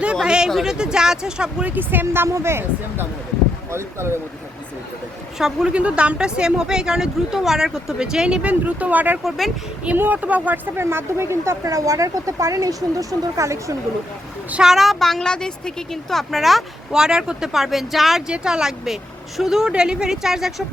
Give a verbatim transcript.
ভাই এই ভিডিওতে যা আছে সবগুলো কি সেম দাম হবে? সেম দাম হবে, অলিভ কালারের মধ্যে থাকছে এটা। সবগুলো কিন্তু দামটা সেম হবে, এই কারণে দ্রুত অর্ডার করতে হবে। যেই নেবেন দ্রুত অর্ডার করবেন, ইমো অথবা হোয়াটসঅ্যাপের মাধ্যমে কিন্তু আপনারা অর্ডার করতে পারেন এই সুন্দর সুন্দর কালেকশনগুলো। সারা বাংলাদেশ থেকে কিন্তু আপনারা অর্ডার করতে পারবেন যার যেটা লাগবে, শুধু ডেলিভারি চার্জ একশো